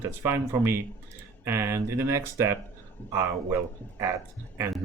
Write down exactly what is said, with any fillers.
That's fine for me. And in the next step, I will add and